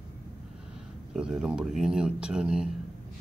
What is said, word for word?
هذا لامبورجيني والتاني